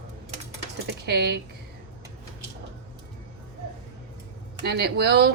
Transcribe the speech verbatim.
to the cake. And it will